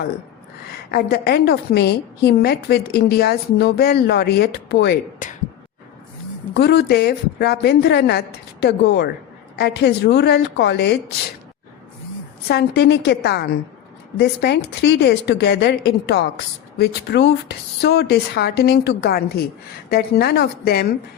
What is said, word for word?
At the end of May, he met with India's Nobel laureate poet Gurudev Rabindranath Tagore at his rural college Santiniketan. They spent three days together in talks, which proved so disheartening to Gandhi that none of them